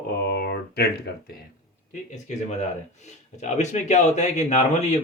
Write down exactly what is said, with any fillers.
और ट्रेंड करते हैं, ठीक, इसके ज़िम्मेदार हैं। अच्छा, अब इसमें क्या होता है कि नॉर्मली ये